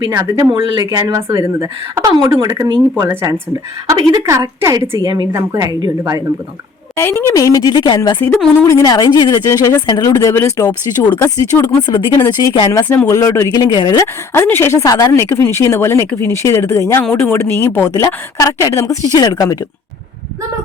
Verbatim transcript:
പിന്നെ അതിന്റെ മുകളിലല്ലേ ക്യാൻവാസ് വരുന്നത്. അപ്പൊ അങ്ങോട്ടും ഇങ്ങോട്ടൊക്കെ നീങ്ങിപ്പോയുള്ള ചാൻസ് ഉണ്ട്. അപ്പൊ ഇത് കറക്റ്റ് ആയിട്ട് ചെയ്യാൻ വേണ്ടി നമുക്കൊരു ഐഡിയ ഉണ്ട്. വായി നമുക്ക് നോക്കാം. ലൈനിങ്, മെയിൻ മെറ്റീരിയൽ, ക്യാൻവാസ്, ഇത് മൂന്നും കൂടി ഇങ്ങനെ അറേഞ്ച് ചെയ്ത് വെച്ചതിന് ശേഷം സെന്ററിലോട്ട് ഇതേപോലെ സ്റ്റോപ്പ് സ്റ്റിച്ച് കൊടുക്കുക. സ്റ്റിച്ച് കൊടുക്കുമ്പോൾ ശ്രദ്ധിക്കണം എന്ന് വെച്ചാൽ ഈ ക്യാൻവാസിന്റെ മുകളിലോട്ട് ഒരിക്കലും കയറരുത്. അതിനുശേഷം സാധാരണ നെക്ക് ഫിനിഷ് ചെയ്യുന്ന പോലെ നെക്ക് ഫിനിഷ് ചെയ്തെടുത്ത് കഴിഞ്ഞാൽ അങ്ങോട്ടും ഇങ്ങോട്ടും നീങ്ങി പോകത്തില്ല. കറക്റ്റ് ആയിട്ട് നമുക്ക് സ്റ്റിച്ച് ചെയ്തെടുക്കാൻ പറ്റും. നമ്മൾ